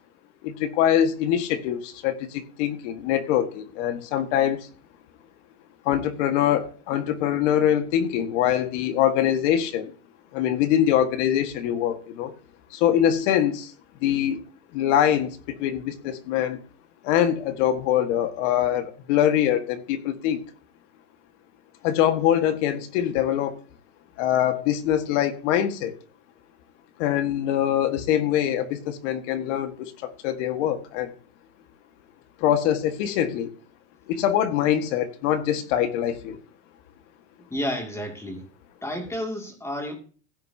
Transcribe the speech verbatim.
It requires initiative, strategic thinking, networking, and sometimes entrepreneur entrepreneurial thinking while the organization, I mean within the organization you work, you know. So in a sense, the lines between businessman and a job holder are blurrier than people think. A job holder can still develop a business like mindset, and uh, the same way a businessman can learn to structure their work and process efficiently. It's about mindset, not just title, I feel. Yeah, exactly. Titles are